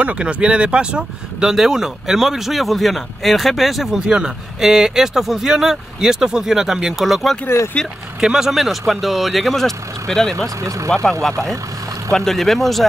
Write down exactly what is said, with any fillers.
bueno, que nos viene de paso, donde uno, el móvil suyo funciona, el G P S funciona, eh, esto funciona y esto funciona también, con lo cual quiere decir que más o menos cuando lleguemos a... Espera, además, que es guapa, guapa, ¿eh? Cuando llevemos a...